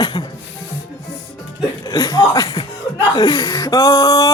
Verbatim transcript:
Oh, no! Oh!